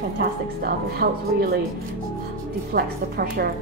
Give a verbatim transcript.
Fantastic stuff. It helps really deflects the pressure